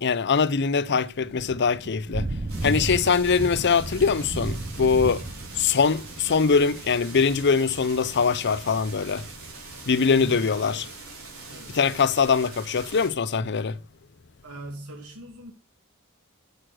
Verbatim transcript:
Yani ana dilinde takip etmesi daha keyifli. Hani şey sahnelerini mesela hatırlıyor musun? Bu son son bölüm, yani birinci bölümün sonunda savaş var falan böyle. Birbirlerini dövüyorlar. Bir tane kaslı adamla kapışıyor. Hatırlıyor musun o sahneleri? Ee, sarışın uzun